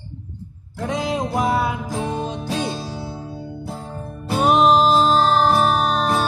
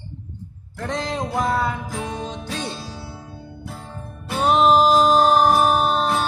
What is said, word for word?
Ready, one, two, three. Oh.